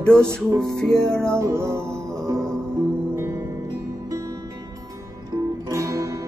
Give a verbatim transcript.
Those who fear Allah